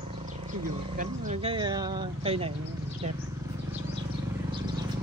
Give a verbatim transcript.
cái vườn cánh cái cây này đẹp.